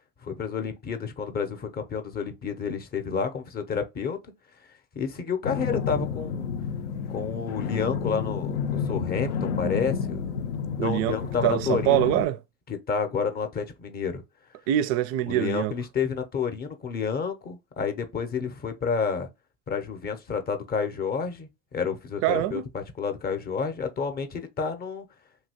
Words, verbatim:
Foi para as Olimpíadas, quando o Brasil foi campeão das Olimpíadas, ele esteve lá como fisioterapeuta e seguiu carreira. Tava com, com o Lianco lá no, no Southampton, parece. Não, o Lianco que tá no São Paulo agora? Que tá agora no Atlético Mineiro. Isso, Atlético Mineiro. O Lianco, Lianco. Ele esteve na Torino com o Lianco, aí depois ele foi para para Juventus tratar do Caio Jorge, era o fisioterapeuta Caramba. particular do Caio Jorge. Atualmente ele tá no